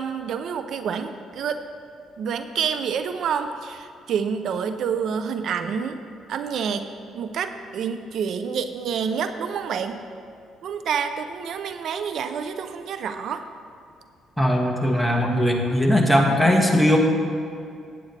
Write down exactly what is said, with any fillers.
giống như một cái quảng quảng kem vậy đó, đúng không? Chuyển đổi từ hình ảnh, âm nhạc một cách uyển chuyển nhẹ nhàng nhất, đúng không bạn? Đúng không ta? Tôi cũng nhớ mang máng như vậy thôi chứ tôi không nhớ rõ. Ờ, thường là mọi người diễn ở trong cái studio.